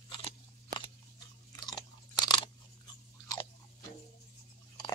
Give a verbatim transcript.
(no speech)